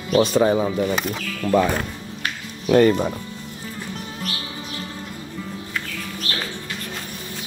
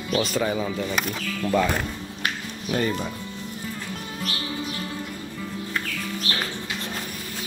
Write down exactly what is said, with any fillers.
Vou mostrar ela andando aqui, um barão. E aí, barão?